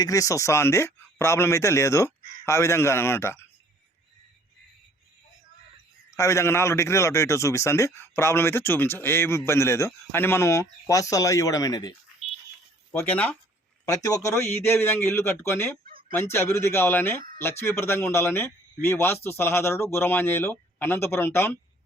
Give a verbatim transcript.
Degrees వస్తూ ఉంది, problem అయితే లేదు. ఆ విధంగా అనమాట, ఆ విధంగా నాలుగు డిగ్రీలు అటు ఇటు చూపిస్తుంది. ప్రాబ్లం అయితే చూపించ ఏమి ఇబ్బంది లేదు అని మనం కోస్తాలో ఇవ్వడం అనేది. ఓకేనా? ప్రతి ఒక్కరూ ఇదే విధంగా ఇల్లు కట్టుకొని మంచి అభివృద్ధి కావాలని, లక్ష్మీప్రదంగా ఉండాలని మీ వాస్తు సలహాదారుడు గురమాంజనేయులు, అనంతపురం టౌన్.